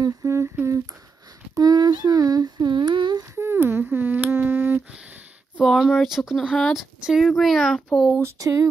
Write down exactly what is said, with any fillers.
Farmer took and had two green apples, two